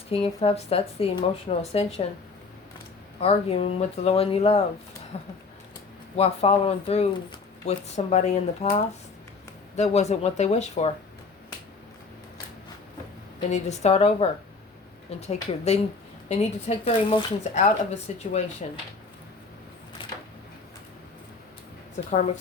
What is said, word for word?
King of Cups, that's the emotional ascension. Arguing with the one you love. While following through with somebody in the past that wasn't what they wished for. They need to start over. And take your... They, they need to take their emotions out of a situation. It's a karmic